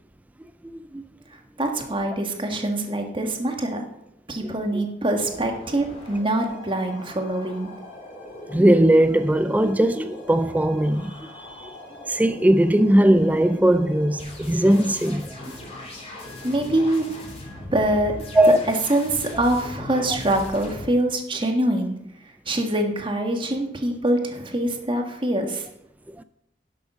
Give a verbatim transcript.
That's why discussions like this matter. People need perspective, not blind following. Relatable or just performing. See, editing her life for views, isn't she? Maybe, but the essence of her struggle feels genuine. She's encouraging people to face their fears.